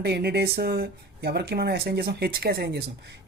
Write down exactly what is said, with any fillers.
అంటే ఎన్ని డేస్ ఎవరికి మనం అసైన్ చేసాం, హెచ్కి అసైన్ చేసాం.